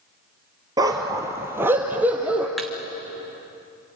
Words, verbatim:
(no speech)